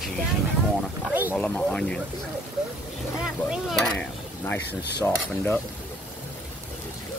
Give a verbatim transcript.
cheese in the corner while I'm my onion. But bam, nice and softened up.